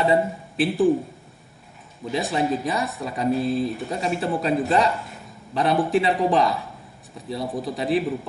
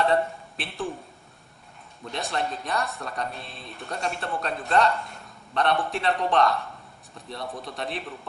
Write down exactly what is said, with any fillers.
dan pintu. Kemudian selanjutnya setelah kami itu kan kami temukan juga barang bukti narkoba seperti dalam foto tadi berupa